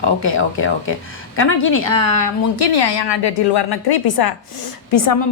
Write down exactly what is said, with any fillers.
Oke, oke, oke. Karena gini, uh, mungkin ya yang ada di luar negeri bisa bisa